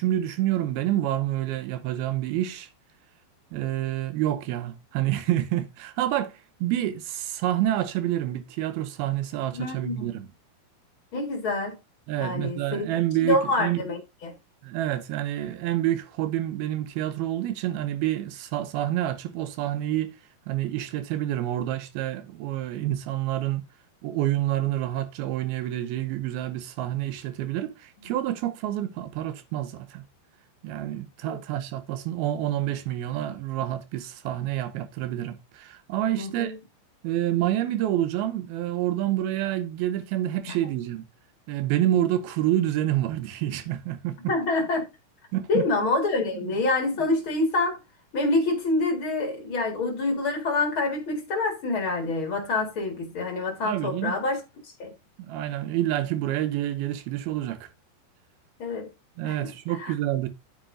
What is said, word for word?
Şimdi düşünüyorum, benim var mı öyle yapacağım bir iş? Ee, yok ya. Hani ha bak, bir sahne açabilirim. Bir tiyatro sahnesi aç Hı hı. açabilirim. Ne güzel. Evet, Yani mesela senin en içinde o büyük var en demek ki. evet yani en büyük hobim benim tiyatro olduğu için hani bir sa- sahne açıp o sahneyi hani işletebilirim. Orada işte o insanların o oyunlarını rahatça oynayabileceği gü- güzel bir sahne işletebilirim. Ki o da çok fazla bir pa- para tutmaz zaten. Yani ta taş atlasın on on beş milyona rahat bir sahne yap yaptırabilirim. Ama Hı hı. işte e, Miami'de olacağım. E, oradan buraya gelirken de hep şey diyeceğim. E, benim orada kurulu düzenim var diyeceğim. Değil mi? Ama o da önemli. Yani sonuçta insan memleketinde de yani o duyguları falan kaybetmek istemezsin herhalde. Vatan sevgisi, hani vatan Tabii toprağı canım. başka bir şey. Aynen. İlla ki buraya ge- geliş gidiş olacak. Evet. Evet, çok güzeldi.